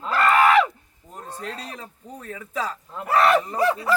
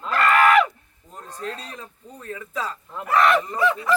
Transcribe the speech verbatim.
ஒரு செடியில பூ எடுத்தா நல்லா பூ